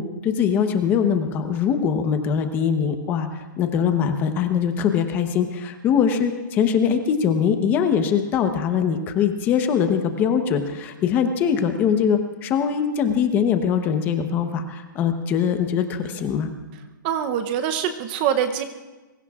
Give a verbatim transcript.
对自己要求没有那么高。如果我们得了第一名，哇，那得了满分，哎，那就特别开心。如果是前十名，哎，第九名一样也是到达了你可以接受的那个标准。你看这个用这个稍微降低一点点标准这个方法，呃，觉得你觉得可行吗？嗯，我觉得是不错的建